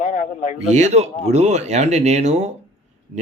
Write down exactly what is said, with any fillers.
ఏదో ఇప్పుడు ఏమంటే నేను